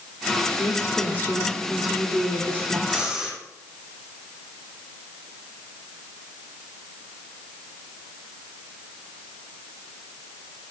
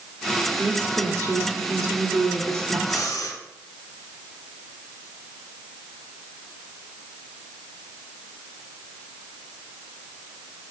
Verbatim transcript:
This spacesuit is radiated black.